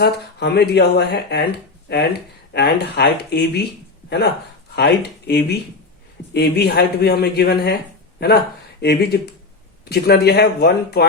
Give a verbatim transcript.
साथ हमें दिया हुआ है and and and height A B, है ना, height A B, A B height भी हमें गिवन है, है ना, ए बी कितना दिया है वन